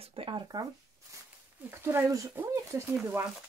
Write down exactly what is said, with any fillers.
tutaj arka, która już u mnie wcześniej była.